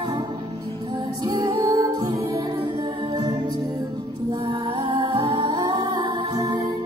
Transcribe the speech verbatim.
'cause you can learn to fly.